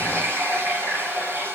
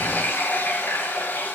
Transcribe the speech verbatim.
(no speech)